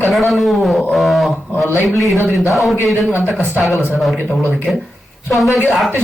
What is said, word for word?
ಕನ್ನಡನು lively ಇರೋದ್ರಿಂದ ಅವ್ರಿಗೆ ಇದನ್ನ ಅಂತ ಕಷ್ಟ ಆಗಲ್ಲ ಸರ್ ಅವ್ರಿಗೆ ತಗೊಳ್ಳೋದಕ್ಕೆ. ಸೊ ಹಂಗಾಗಿ ಆರ್ಟಿಸ್ಟ್